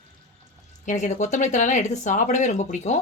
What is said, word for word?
எனக்கு இந்த கொத்தமல்லி தழைலாம் எடுத்து சாப்பிடவே ரொம்ப பிடிக்கும்.